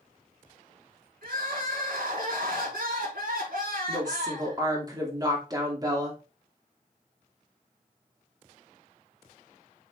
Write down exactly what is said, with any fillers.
No single arm could have knocked down Bella.